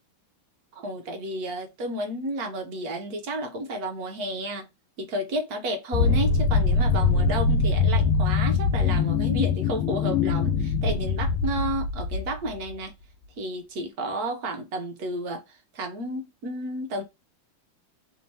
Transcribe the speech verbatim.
Ồ, tại vì, ờ, tôi muốn làm ở biển thì chắc là cũng phải vào mùa hè, thì thời tiết nó đẹp hơn ấy, chứ còn nếu mà vào mùa đông thì lại lạnh quá, chắc là làm ở cái biển thì không phù hợp lắm. Tại miền Bắc, ơ, ở miền Bắc ngoài này này, thì chỉ có khoảng tầm từ, ờ, tháng, ưm, tầm